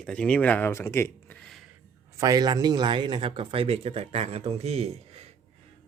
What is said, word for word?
แต่ทีนี้เวลาเราสังเกตไฟ running light นะครับกับไฟเบรกจะแตกต่างกันตรงที่